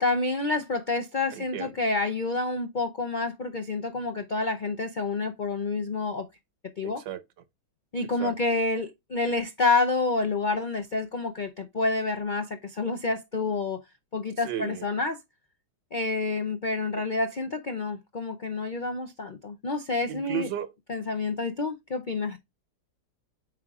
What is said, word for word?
También las protestas siento Entiendo. que ayuda un poco más, porque siento como que toda la gente se une por un mismo objetivo, Exacto, y como exacto. que el el estado o el lugar donde estés como que te puede ver más a que solo seas tú o poquitas Sí. personas, em, pero en realidad siento que no, como que no ayudamos tanto. No sé, ese es mi Incluso pensamiento, ¿y tú qué opinas?